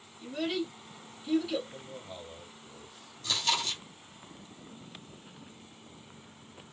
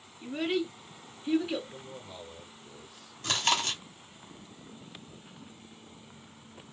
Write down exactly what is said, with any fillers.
You ready? Here we go.